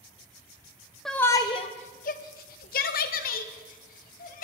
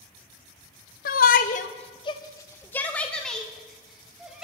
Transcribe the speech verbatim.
Who are you? Get, get away from me!